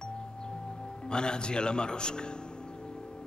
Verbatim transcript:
Ma nadzia la Maroszka.